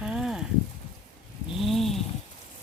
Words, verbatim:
ค่ะนี่